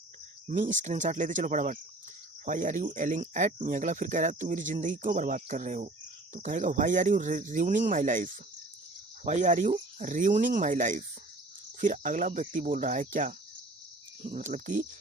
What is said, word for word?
मी screenshot लेते चलो फटाफट। Y are you एलिंग at me, अगला फिर कह रहा है तू मेरी ज़िंदगी क्यों बर्बाद कर रहे हो, तो कहेगा Y are you रियूनिंग my life, Y are you रियूनिंग my life. फिर अगला व्यक्ति बोल रहा है क्या, मतलब कि